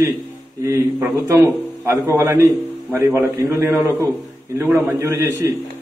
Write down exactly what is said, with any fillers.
ఈ ప్రభుత్వం ఆదుకోవాలని మరి వాళ్ళకి ఇండ్లు లేని వాళ్ళకు ఇల్లు కూడా మంజూరు చేసి